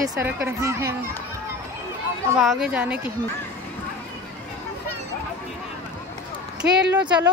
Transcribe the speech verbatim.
सरक रहे हैं, अब आगे जाने की हिम्मत। खेल लो, चलो।